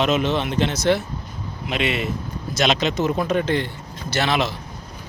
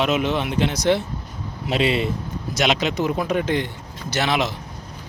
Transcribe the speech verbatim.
మరోళ్ళు అందుకనేసే మరి జలకలెత్తి ఊరుకుంటారేటి జనాలు.